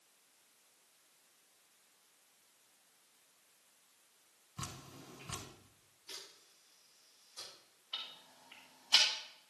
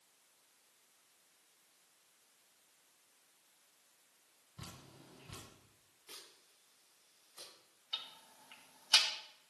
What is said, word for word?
(no speech)